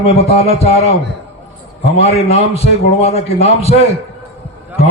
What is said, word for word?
मैं बताना चाह रहा हूं, हमारे नाम से, गुणवाना के नाम से